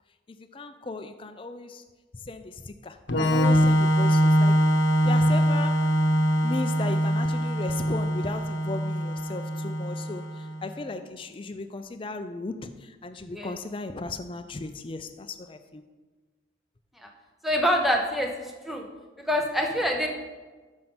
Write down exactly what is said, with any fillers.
If you can't call, you can always send a sticker. You can always send a voice note. Like there are several means that you can actually respond without involving yourself too much. So I feel like it, sh- it should be considered rude and it should be Yes. considered a personal trait. Yes, that's what I feel. Yeah. So about that, yes, it's true. Because I feel like they